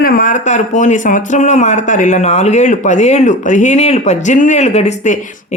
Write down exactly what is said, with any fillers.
మారతారు, పోనీ సంవత్సరంలో మారతారు. ఇలా నాలుగేళ్ళు, పదేళ్ళు, పదిహేను ఏళ్ళు, పద్దెనిమిది ఏళ్ళు గడిస్తే